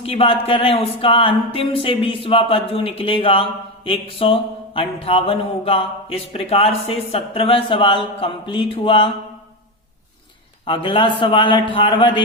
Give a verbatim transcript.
की बात कर रहे हैं, उसका अंतिम से बीसवां पद जो निकलेगा एक सौ अंठावन होगा। इस प्रकार से सत्रहवां सवाल कंप्लीट हुआ। अगला सवाल अठारहवां